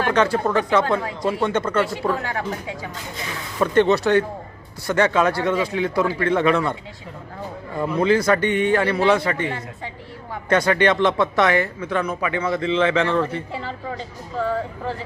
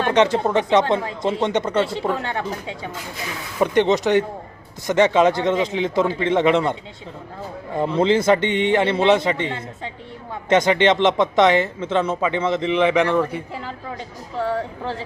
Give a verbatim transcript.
प्रकारचे प्रोडक्ट आपण कोणकोणत्या प्रकारचे प्रत्येक गोष्ट सध्या काळाची गरज असलेली तरुण पिढीला घडवणार मुलींसाठीही आणि मुलांसाठीही त्यासाठी आपला पत्ता आहे मित्रांनो पाठीमागे दिलेला आहे बॅनरवरती.